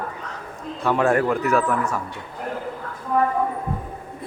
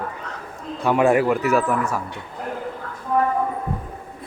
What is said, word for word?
थांबा डायरेक्ट वरती जातो आणि सांगतो.